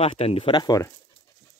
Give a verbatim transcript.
Artando de fora a fora.